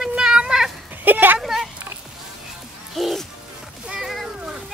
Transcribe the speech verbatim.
Nama. Nama.